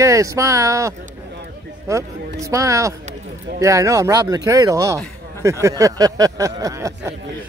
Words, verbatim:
Okay, smile. Oh, smile. Yeah, I know. I'm robbing the cradle, huh?